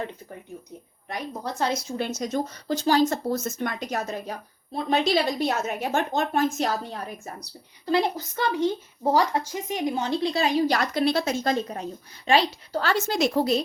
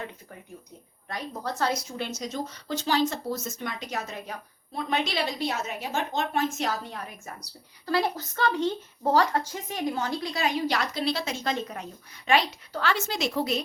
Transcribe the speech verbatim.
Difficulty होती है, right. बहुत सारे स्टूडेंट्स हैं जो कुछ पॉइंट सपोज सिस्टमैटिक याद रह गया, मल्टी लेवल भी याद रह गया, बट और पॉइंट्स याद नहीं आ रहे एग्जाम्स में, तो मैंने उसका भी बहुत अच्छे से निमोनिक लेकर आई हूँ, याद करने का तरीका लेकर आई हूँ, राइट। तो आप इसमें देखोगे